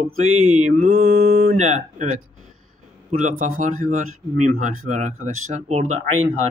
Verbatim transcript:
Yukimune. Evet. Burada kaf harfi var. Mim harfi var arkadaşlar. Orada ayn harfi.